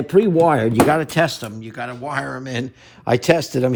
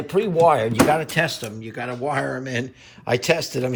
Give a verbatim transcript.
Pre-wired, you got to test them. You got to wire them in. I tested them.